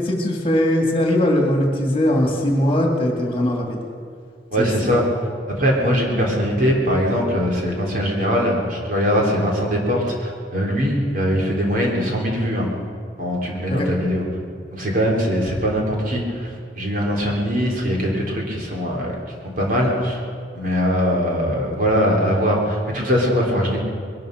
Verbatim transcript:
Si tu fais, si tu arrives à le monétiser en six mois, t'as été vraiment rapide. Ouais, C'est c'est c'est- ça. Après, moi j'ai une personnalité, par exemple, euh, c'est l'ancien général, je te regarderas, c'est Vincent Desportes. Euh, lui, euh, il fait des moyennes de cent mille vues hein, quand tu le mets dans ta Ok. vidéo. Donc c'est quand même, c'est c'est pas n'importe qui. J'ai eu un ancien ministre, il y a quelques trucs qui sont, euh, qui sont pas mal, mais euh, voilà, à voir. Mais de toute façon, il faudra que je